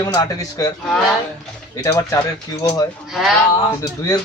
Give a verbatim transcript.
যেমন আটের স্কয়ার, এটা আবার চারের কিউবও হয়, কিন্তু দুইয়ের